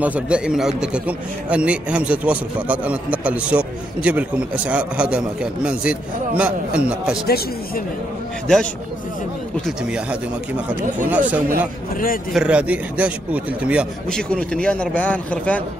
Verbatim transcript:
نظر دائما أعود ذكركم أني همزة وصل فقط، أنا نتنقل للسوق نجيب لكم الأسعار. هذا ما كان ما نزيد ما ننقص. احداش وثلاثمية هذوما كيما قد تشوفونا ساومنا في الرادي احداش وثلاثمية. واش يكونوا تنيان ربعان خرفان